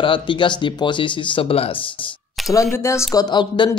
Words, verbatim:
Tigas di posisi sebelas. Selanjutnya Scott Ogden